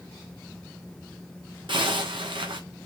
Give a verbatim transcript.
(no speech)